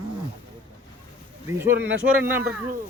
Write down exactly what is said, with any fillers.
সরেন না, সরেন না, আমরা